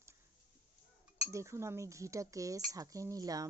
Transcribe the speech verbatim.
দেখুন আমি ঘিটাকে ছাঁকে নিলাম।